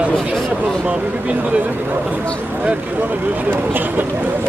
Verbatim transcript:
Ne yapalım abi? Bir bindirelim. Herkes ona göre şey yapalım.